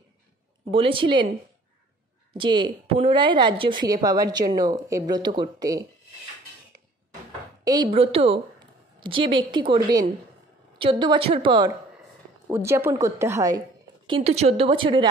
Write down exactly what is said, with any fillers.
বলেছিলেন যে পুনরায় রাজ্য ফিরে পাওয়ার জন্য এই ব্রত করতে। এই ব্রত যে ব্যক্তি করবেন চোদ্দ বছর পর উদযাপন করতে হয়, কিন্তু চোদ্দ বছরের